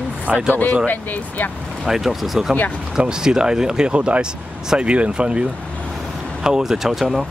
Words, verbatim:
Eye drop also, right? ten days, yeah. Eye drops also. Come, yeah. come see the eyes. Okay, hold the eyes. Side view and front view. How old is the Chow Chow now?